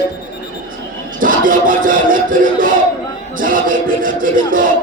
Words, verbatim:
জাতীয় পর্যায়ের নেতৃবৃন্দ, জেলা বিএনপির নেতৃবৃন্দ